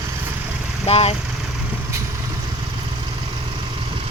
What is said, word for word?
Bye.